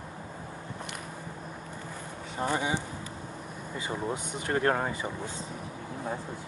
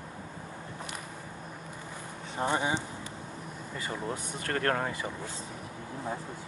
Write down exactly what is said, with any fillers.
啥玩意儿？这小螺丝，这个地方的小螺丝已经埋死。